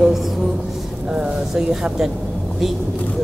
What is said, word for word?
Goes through, uh, so you have that big